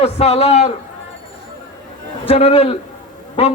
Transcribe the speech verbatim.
Salar general